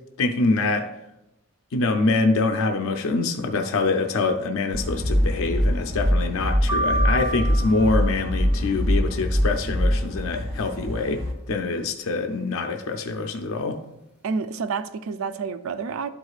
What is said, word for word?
thinking that, you know, men don't have emotions. Like that's how they, that's how a man is supposed to behave, and it's definitely not true. I, I think it's more manly to be able to express your emotions in a healthy way than it is to not express your emotions at all. And so that's because that's how your brother acts?